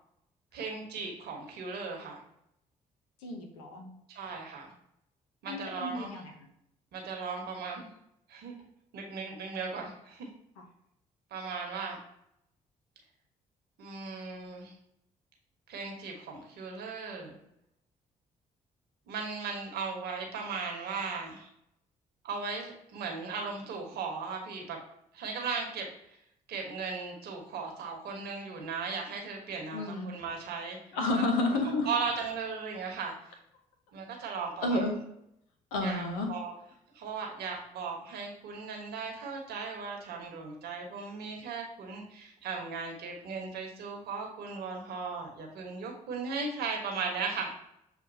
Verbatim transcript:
เพลงจีบของคิลเลอร์ค่ะจีบเหรอใช่ค่ะมันจะร้องมันจะร้องประมาณนึกนึกนึกเนื้อก่อนประมาณว่าอืมเพลงจีบของคิลเลอร์มันมันเอาไว้ประมาณว่าเอาไว้เหมือนอารมณ์สู่ขอค่ะพี่แบบฉันกำลังเก็บเก็บเงินสู่ขอสาวคนนึงอยู่นะอยากให้เธอเปลี่ยนนามสกุลมาใช้พอเราจังเลยอย่างเงี้ยค่ะมันก็จะร้องประมาณอยากบอกเขาว่าอยากบอกให้คุณนั้นได้เข้าใจว่าทำดวงใจผมมีแค่คุณทำงานเก็บเงินไปสู่ขอคุณวอนพออย่าพึงยกคุณให้ใครประมาณนี้ค่ะ